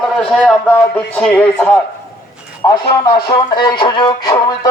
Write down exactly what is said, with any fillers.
আমরা দিচ্ছি এই ছাড়। আসুন আসুন এই সুযোগ সুবিধা